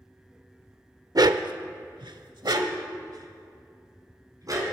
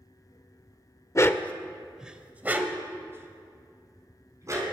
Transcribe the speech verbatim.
(no speech)